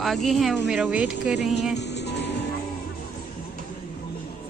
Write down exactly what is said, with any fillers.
आगे हैं वो मेरा वेट कर रही हैं।